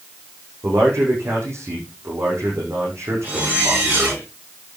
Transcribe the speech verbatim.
The larger the county seat, the larger the non-church-going population.